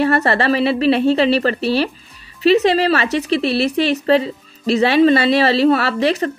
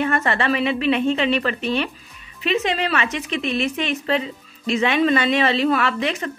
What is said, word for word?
यहाँ ज़्यादा मेहनत भी नहीं करनी पड़ती है। फिर से मैं माचिस की तीली से इस पर डिज़ाइन बनाने वाली हूँ। आप देख सकते